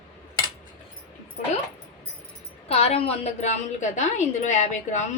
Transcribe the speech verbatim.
ఇప్పుడు కారం వంద గ్రాములు కదా, ఇందులో యాభై గ్రాములు